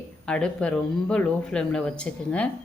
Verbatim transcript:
அடுப்பை ரொம்ப லோ ஃப்ளேமில் வச்சுக்குங்க.